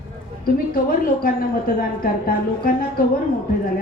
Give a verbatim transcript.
तुम्ही कवर लोकांना मतदान करता, लोकांना कवर मोठे झाले.